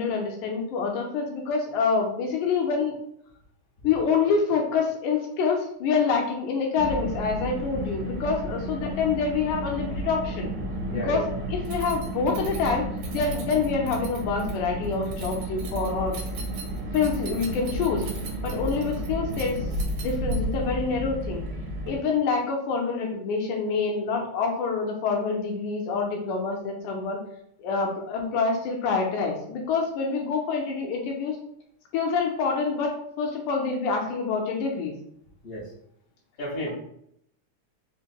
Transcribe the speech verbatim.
understanding to other fields because uh, basically when we only focus in skills we are lacking in academics as I told you because uh, so that time there we have unlimited option Yeah, because yeah. if we have both at a time then then we are having a vast variety of jobs you or, or fields we can choose but only with skills there's difference it's a very narrow thing even lack of formal recognition may not offer the formal degrees or diplomas that someone uh, employers still prioritize because when we go for interview interviews skills are important but first of all they'll be asking about your degrees Yes, definitely.